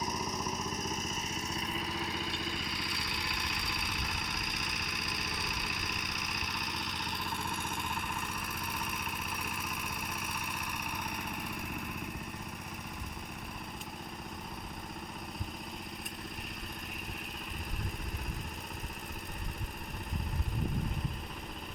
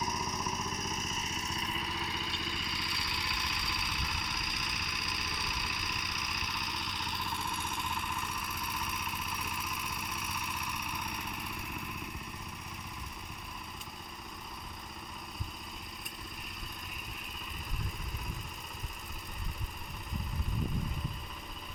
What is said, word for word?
(no speech)